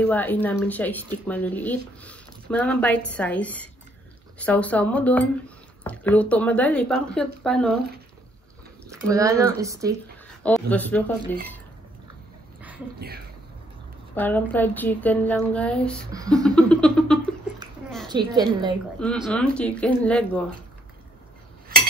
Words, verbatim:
Iwain namin siya stick maliliit. Mga bite size. Sausaw mo dun. Luto madali. Pang cute pa, no? Wala mm. nang stick. Oh, just look at this. Yeah. Parang fried chicken lang, guys. Chicken leg. Mm-mm, chicken leg, oh.